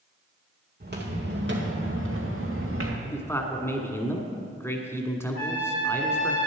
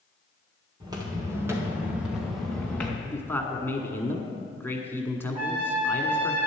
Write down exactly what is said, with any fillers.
These platforms may be in them. Great heathen temples, idols, perhaps.